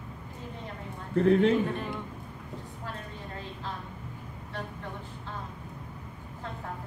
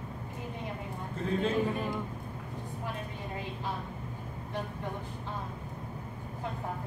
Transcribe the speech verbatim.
Good evening, everyone. Good evening. Good evening. Just want to reiterate um, the village um, clerk's office.